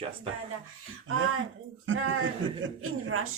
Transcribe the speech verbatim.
Ya está. Да, да. А, а, in Russian.